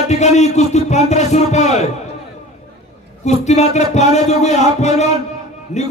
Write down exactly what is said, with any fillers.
ठिकाणी कुस्ती पंधराशे रुपये कुस्ती मात्र पाण्याजोगी हा पैलवान